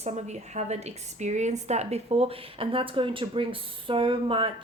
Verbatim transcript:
Some of you haven't experienced that before, and that's going to bring so much